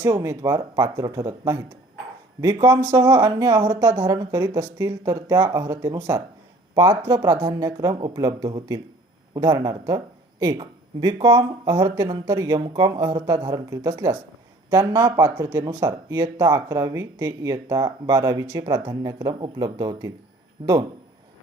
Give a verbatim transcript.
असे उमेदवार पात्र ठरत नाहीत। बी कॉम सह अन्य अर्हता धारण करीत असतील तर त्या अर्हतेनुसार पात्र प्राधान्यक्रम उपलब्ध होतील। उदाहरणार्थ, एक बी कॉम अर्हतेनंतर एम कॉम अर्हता धारण करीत असल्यास त्यांना पात्रतेनुसार इयत्ता अकरावी ते इयत्ता बारावीचे प्राधान्यक्रम उपलब्ध होतील। दोन